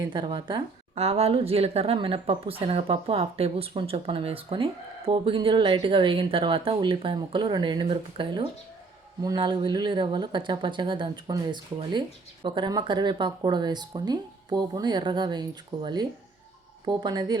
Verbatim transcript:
దీని తర్వాత ఆవాలు, జీలకర్ర, మినపప్పు, శనగపప్పు హాఫ్ టేబుల్ స్పూన్ చొప్పున వేసుకొని పోపు గింజలు లైట్గా వేగిన తర్వాత ఉల్లిపాయ ముక్కలు, రెండు ఎండుమిరపకాయలు, మూడు నాలుగు వెల్లుల్లి రవ్వలు కచ్చాపచ్చగా దంచుకొని వేసుకోవాలి. ఒక రెమ్మ కరివేపాకు కూడా వేసుకొని పోపును ఎర్రగా వేయించుకోవాలి. పోపు అనేది